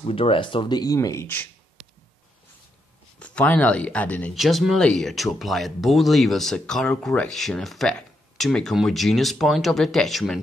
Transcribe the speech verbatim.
with the rest of the image. Finally, add an adjustment layer to apply at both levels a color correction effect to make a homogeneous point of attachment